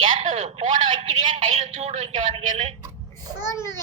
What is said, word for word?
யாரு போன வைக்கிறியா கையில சூடு வைக்க வந்து கேளு.